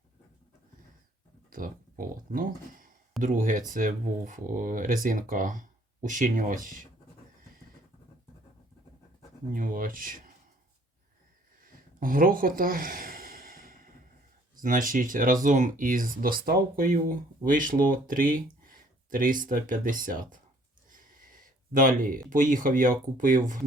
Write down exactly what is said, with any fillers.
Так, полотно. Друге, це був резинка ущільнювач. Грохота. Значить, разом із доставкою вийшло три тисячі триста п'ятдесят. Далі поїхав я, купив